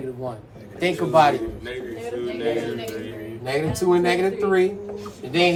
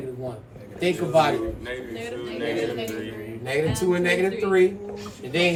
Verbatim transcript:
Negative one. Think about it. Negative two, negative, negative, negative, negative two and negative three. And then